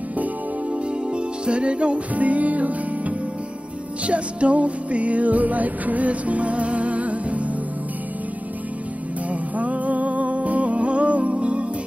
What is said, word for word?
Said it don't feel, just don't feel like Christmas.